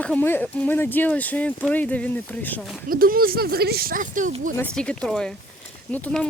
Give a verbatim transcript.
Ми, ми надіялися, що він прийде, він не прийшов. Ми думали, що нам взагалі шестеро буде. Настільки троє. Ну то нам